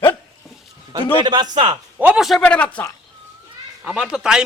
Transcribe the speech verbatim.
পেটে বাচ্চা? অবশ্যই পেটে বাচ্চা। আমার তো তাই